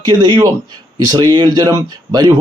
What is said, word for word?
ദൈവം ഇസ്രായേൽ ജനം